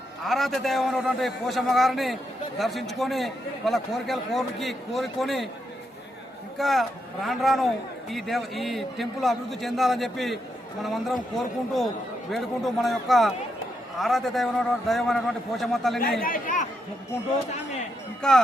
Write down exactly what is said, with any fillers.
ఆరాధ్య దైవమైనటువంటి పోషమ్మ గారిని దర్శించుకొని వాళ్ళ కోరికలు కోరికి కోరుకొని ఇంకా రాను రాను ఈ దేవ ఈ టెంపుల్ అభివృద్ధి చెందాలని చెప్పి మనమందరం కోరుకుంటూ వేడుకుంటూ మన యొక్క ఆరాధ్య దైవ దైవమైనటువంటి పోషమ్మ తల్లిని మొక్కుకుంటూ ఇంకా